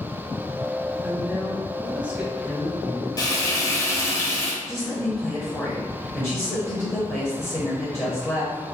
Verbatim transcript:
And now, let's get in the mood. Just let me play it for you. When she slipped into the place the singer had just left.